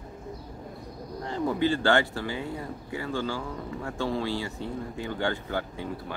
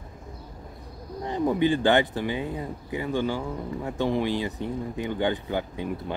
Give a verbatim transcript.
É, mobilidade também, querendo ou não, não é tão ruim assim, né? Tem lugares que lá que tem muito mais.